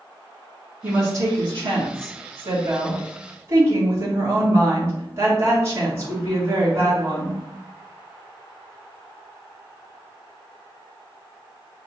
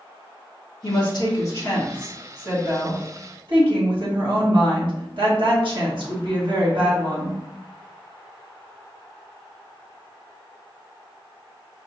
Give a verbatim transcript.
"He must take his chance," said Belle, thinking within her own mind that that chance would be a very bad one.